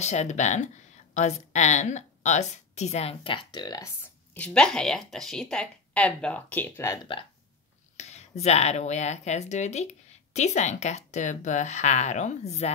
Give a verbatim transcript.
esetben az N az tizenkettő lesz. És behelyettesítek ebbe a képletbe. Zárójel kezdődik, tizenkettőből három,